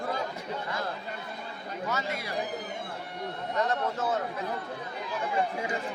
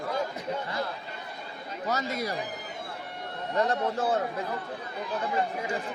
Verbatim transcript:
কোন দিকে যাবো?